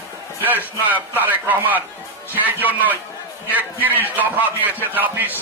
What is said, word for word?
দেশ নায়ক তারেক রহমান সেই জন্যই একত্রিশ দফা দিয়েছে জাতি।